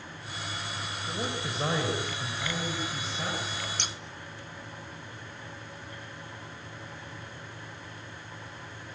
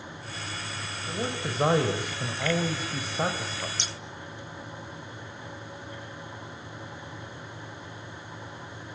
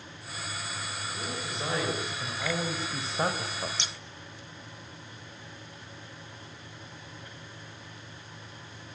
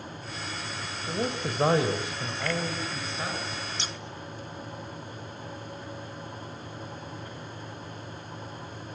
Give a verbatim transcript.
What desire can always be satisfied?